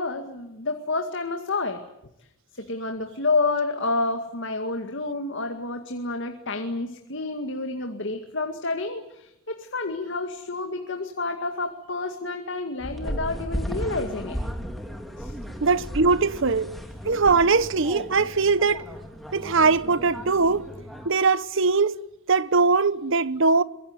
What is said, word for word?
the first time I saw it. Sitting on the floor of my old room or watching on a tiny screen during a break from studying. It's funny how show becomes part of our personal timeline without even realizing it. That's beautiful. And honestly, I feel that with Harry Potter too, there are scenes that don't they don't